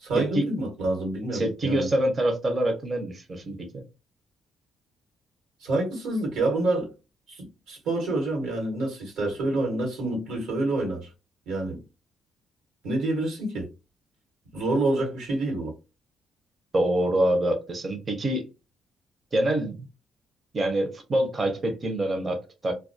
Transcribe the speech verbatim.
Saygı Tepki, duymak lazım, bilmiyorum tepki yani. gösteren taraftarlar hakkında ne düşünüyorsun peki? Saygısızlık ya, bunlar s- sporcu hocam, yani nasıl isterse öyle oynar, nasıl mutluysa öyle oynar. Yani ne diyebilirsin ki? Zorla olacak bir şey değil bu. Doğru abi, haklısın. Peki genel, yani futbol takip ettiğin dönemde, aktif tak-